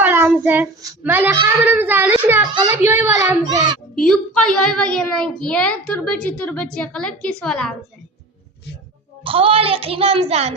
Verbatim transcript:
Bolamiz. Mana xamirimizni shunday qilib yoyib olamiz. Yupqa yoyib olgandan keyin turbacha turbacha qilib kesib olamiz. Qovali qiymamizni